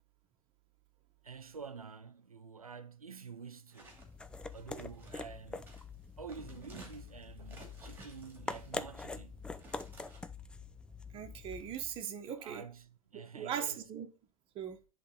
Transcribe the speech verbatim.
Ensure now you add if you wish to. Although um how we use it, we use this um chicken like normal chicken Okay, use season. to Okay, add you uh, you add yes. season. So.